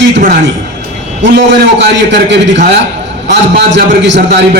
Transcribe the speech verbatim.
जीत बढ़ानी है। उन लोगों ने वो कार्य करके भी दिखाया। आज बात जबर की सरदारी